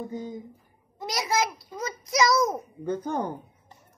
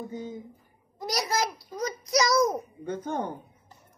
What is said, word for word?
Gak tahu. Gak tahu.